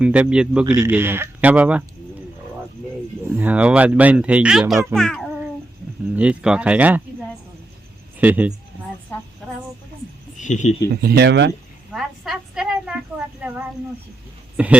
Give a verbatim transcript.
તબિયત બગડી ગઈ ક્યાં બાપા અવાજ બંધ થઈ ગયો બાપુ હિસકો ખાય કા વાળ સાફ કરાવી નાખો એટલે વાળ નો